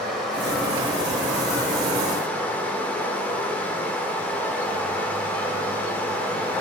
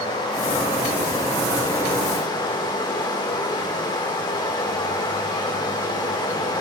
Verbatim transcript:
(no speech)